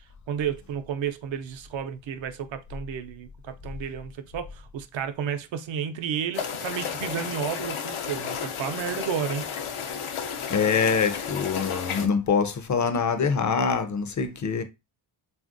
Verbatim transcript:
Quando ele, tipo, no começo, quando eles descobrem que ele vai ser o capitão dele, e o capitão dele é homossexual, os caras começam, tipo assim, entre eles, ficar meio que pisando em ovos, assim, vai ser pra merda agora, hein? É, tipo, não posso falar nada errado, não sei o quê.